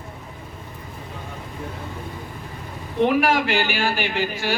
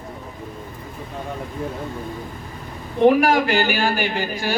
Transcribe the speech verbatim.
ਉਹਨਾਂ ਵੇਲਿਆਂ ਦੇ ਵਿੱਚ